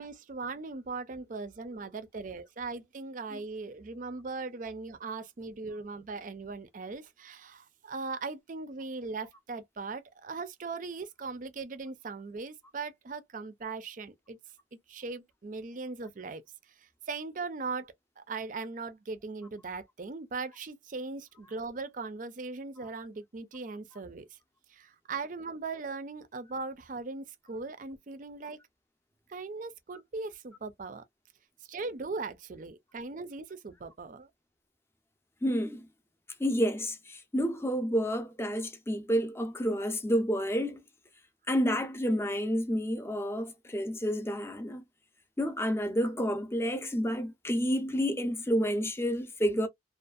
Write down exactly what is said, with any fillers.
missed one important person, Mother Teresa. I think I remembered when you asked me, do you remember anyone else? Uh, I think we left that part. Her story is complicated in some ways, but her compassion, it's it shaped millions of lives. Saint or not, I, I'm not getting into that thing, but she changed global conversations around dignity and service. I remember learning about her in school and feeling like kindness could be a superpower. Still do actually. Kindness is a superpower. Hmm. Yes, no, her work touched people across the world, and that reminds me of Princess Diana. No, another complex but deeply influential figure.